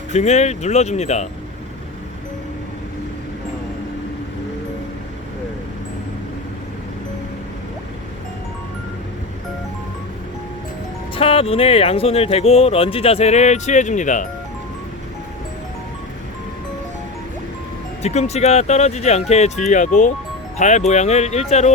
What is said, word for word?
등을 눌러줍니다. 차 문에 양손을 대고 런지 자세를 취해줍니다. 뒤꿈치가 떨어지지 않게 주의하고 발 모양을 일자로